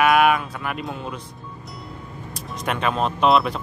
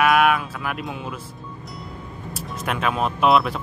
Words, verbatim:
karena dia mau ngurus S T N K motor besok.